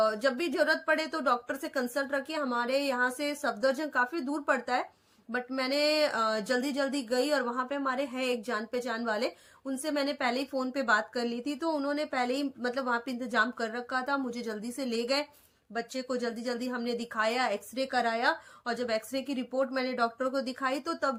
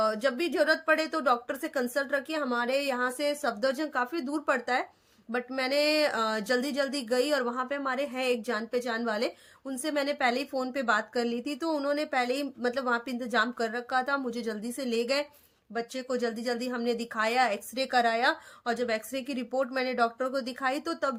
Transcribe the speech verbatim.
जब भी जरूरत पड़े तो डॉक्टर से कंसल्ट रखिए। हमारे यहाँ से सफदरजंग काफी दूर पड़ता है, बट मैंने जल्दी जल्दी गई और वहां पे हमारे हैं एक जान पहचान वाले, उनसे मैंने पहले ही फोन पे बात कर ली थी, तो उन्होंने पहले ही मतलब वहां पे इंतजाम कर रखा था। मुझे जल्दी से ले गए, बच्चे को जल्दी जल्दी हमने दिखाया, एक्सरे कराया, और जब एक्सरे की रिपोर्ट मैंने डॉक्टर को दिखाई तो तब